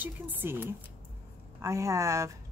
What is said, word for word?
As you can see, I have